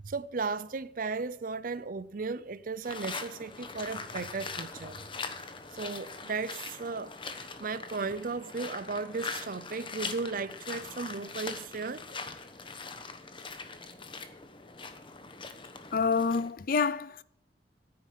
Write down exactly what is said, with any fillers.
So, plastic ban is not an opium, it is a necessity for a better future. So, that's uh, my point of view about this topic. Would you like to add some more points there? Uh, yeah.